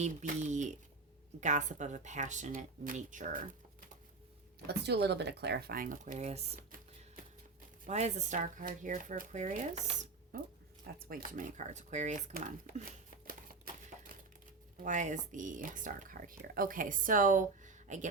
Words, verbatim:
be gossip of a passionate nature. Let's do a little bit of clarifying, Aquarius. Why is the Star card here for Aquarius? Oh, that's way too many cards. Aquarius, come on. Why is the Star card here? Okay, so I get